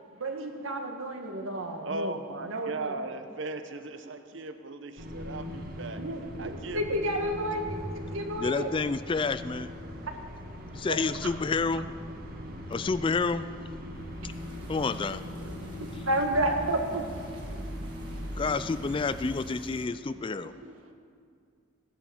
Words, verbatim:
But he's not anointed at all. Oh my no God, I bet you this. I can't believe that. I'll be back. I can't. Think you got anointed? Yeah, that thing was trash, man. You said he was a superhero? A superhero? Hold on, Don. God's supernatural. You gonna say he is a superhero?